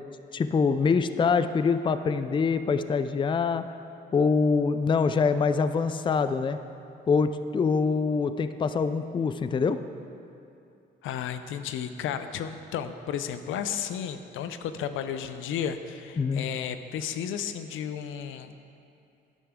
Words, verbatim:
tipo meio estágio, período para aprender, para estagiar, ou não, já é mais avançado, né? Ou, ou tem que passar algum curso, entendeu? Ah, entendi. Cara, deixa eu- então, por exemplo, assim, onde que eu trabalho hoje em dia, Uhum. é, precisa assim de um